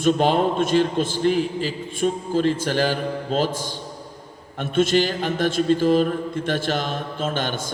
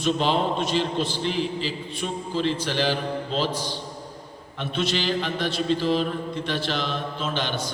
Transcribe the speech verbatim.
तुजो भाव तुजेर कसली एक चूक करीत जाल्यार वच आनी तुजे अंताचे भितर ती ताच्या तोंडार